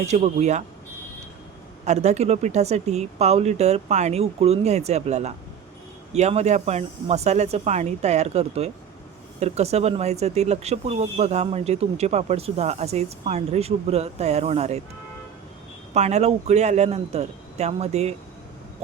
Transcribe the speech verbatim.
बघूया. अर्धा किलो पिठासाठी पाव लिटर पाणी उकळून घ्यायचं आहे आपल्याला. यामध्ये आपण मसाल्याचं पाणी तयार करतो आहे. तर कसं बनवायचं ते लक्षपूर्वक बघा, म्हणजे तुमचे पापडसुद्धा असेच पांढरे शुभ्र तयार होणार आहेत. पाण्याला उकळी आल्यानंतर त्यामध्ये